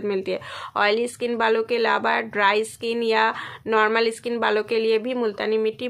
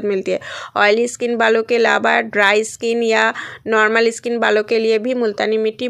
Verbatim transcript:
मिलती है। Oily skin वालों के अलावा ड्राई स्किन या नॉर्मल स्किन वालों के लिए भी मुल्तानी मिट्टी